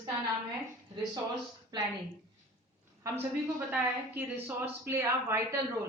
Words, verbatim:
इसका नाम है रिसोर्स प्लानिंग। हम सभी को पता है कि resource play a vital role